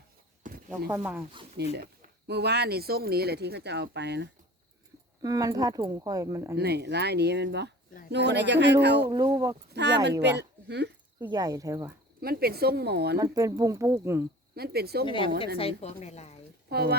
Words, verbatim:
แล้วค่อยมานี่แหละเมื่อวานนี่ส่งนี้แหละที่เขาจะเอาไปนะมันผ้าถุงค่อยมันอันนี้ลายนี้มันบ่นู่นจะให้เขารู้ว่าถ้ามันเป็นคือใหญ่ใช่ป่ะมันเป็นทรงหมอนมันเป็นปุ้งปุ้งมันเป็นทรงหมอนใส่ของในลายเพราะว่า